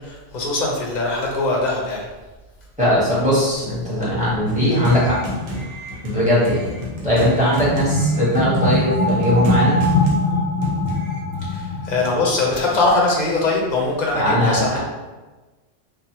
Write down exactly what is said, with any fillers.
خصوصا في الرحلات جوه دهب يعني. لا لا بص، انت عن- دي عندك حق بجد يعني. طيب انت عندك ناس في دماغك طيب نجيبهم معانا؟ آه، بص، بتحب تعرف على ناس جديده طيب، او ممكن انا اجيب ناس انا. انا